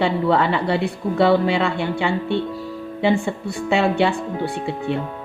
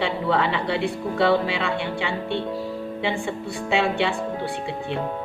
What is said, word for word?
dan dua anak gadisku gaun merah yang cantik dan satu setel jas untuk si kecil.